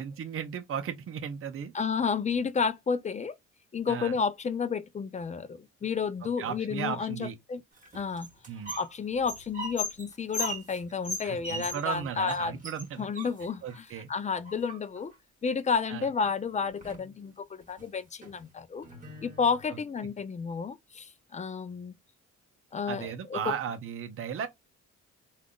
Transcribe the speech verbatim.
Pinching ఏంటి? Pocketing ఏంటది? ఆ! వీడు కాకపోతే ఇంకొకడిని ఆ! ఆప్షన్‌గా పెట్టుకుంటారు. వీడొద్దు, ఓకే. వీడు ఆప్షన్ ఏ, నో అని ఆప్షన్ బి. చెప్తే ఆ! హ్మ్. Option A, option B, option C గూడా ఉంటాయి. ఇంకా ఉంటాయవి. డి కూడా దానికి అంత ఉన్నాడా? అది కూడా ఉన్నాడా? ఉండవు. ఓకే. ఆ హద్దులుండవు. వీడు కాదంటే ఆ! వాడు, వాడు కాదంటే ఇంకొకడు దాన్ని బెంచింగ్ అంటారు. ఈ పాకెటింగ్ ఓకే. అంటేనేమో ఆహ్, హ్మ్, ఆహ్, అదేదో బా ఒక అది డైలాగ్